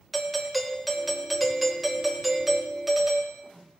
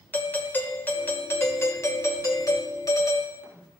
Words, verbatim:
(no speech)